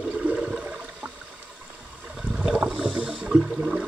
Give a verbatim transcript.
(no speech)